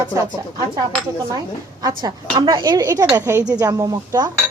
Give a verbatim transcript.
আচ্ছা আচ্ছা আচ্ছা আপাতত নাই। আচ্ছা আমরা এটা দেখাই, এই যে জাম মমকটা